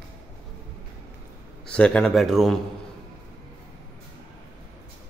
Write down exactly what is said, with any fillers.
second bedroom,